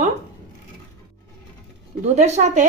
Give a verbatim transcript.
দুধের সাথে